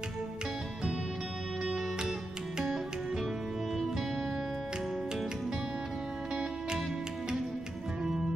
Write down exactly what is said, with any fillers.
(no speech)